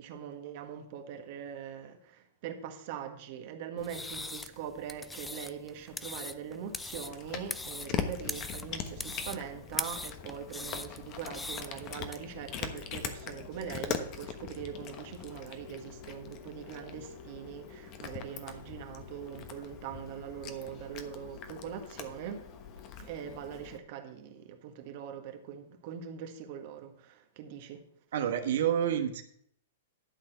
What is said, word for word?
diciamo andiamo un po' per, per passaggi, e dal momento in cui scopre che lei riesce a provare delle emozioni, eh, all'inizio si spaventa e poi prendendosi di coraggio magari va alla ricerca perché persone come lei, per poi scoprire, come dici tu, magari che esiste un gruppo di clandestini, magari emarginato, un po' lontano dalla loro, dalla loro popolazione, e va alla ricerca di, appunto, di loro per con- congiungersi con loro. Che dici? Allora, io inizi-